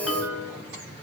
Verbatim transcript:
(no speech)